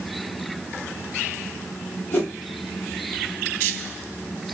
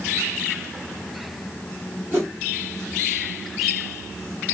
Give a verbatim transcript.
(no speech)